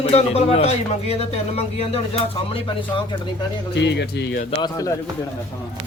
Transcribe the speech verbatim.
ਤੁਹਾਨੂੰ ਪਤਾ ਢਾਈ ਮੰਗੀ ਜਾਂਦੇ ਤਿੰਨ ਮੰਗੀ ਜਾਂਦੇ ਹੁਣ ਜਾਂ ਸਾਹਮਣੇ ਪੈਣੀ ਸਾਹ ਛੱਡਣੀ ਪੈਣੀ ਅਗਲੇ ਠੀਕ ਹੈ ਠੀਕ ਹੈ ਦਸ ਕਿਲੋ ਅੱਜ ਕੋ ਦੇਣਾ ਮੈਂ